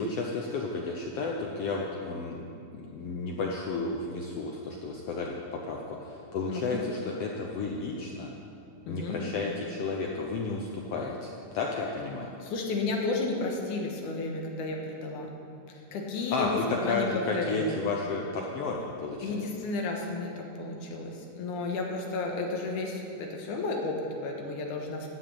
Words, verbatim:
Сейчас я скажу, как я считаю, только я вот эм, небольшую внесу вот в то, что вы сказали, поправку. Получается, mm-hmm. что это вы лично не mm-hmm. прощаете человека, вы не уступаете. Так я понимаю? Слушайте, меня тоже не простили в свое время, когда я предала. Какие А, вы такая же, как и эти ваши партнеры, получается? Единственный раз у меня так получилось. Но я просто, это же весь, это все мой опыт, поэтому я должна